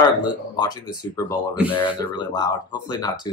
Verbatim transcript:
are watching the Super Bowl over there, and they're really loud. Hopefully not too